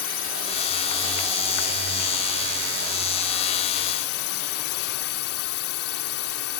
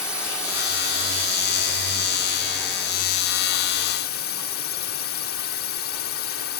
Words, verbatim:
(no speech)